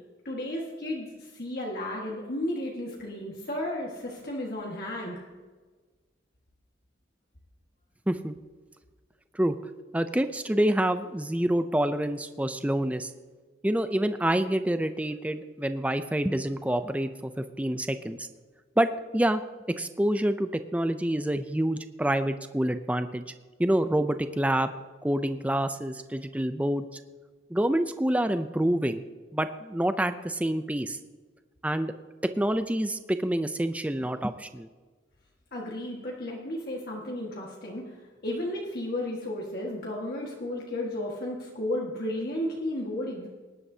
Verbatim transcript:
Today's kids see a lag and immediately scream, "Sir, system is on hang." True. Uh, kids today have zero tolerance for slowness. You know, even I get irritated when Wi Fi doesn't cooperate for fifteen seconds. But yeah, exposure to technology is a huge private school advantage. You know, robotic lab, coding classes, digital boards. Government school are improving, but not at the same pace. And technology is becoming essential, not optional. Agreed, but let me say something interesting. Even with fewer resources, government school kids often score brilliantly in board